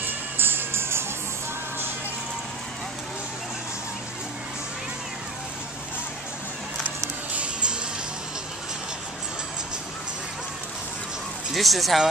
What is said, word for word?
你是台湾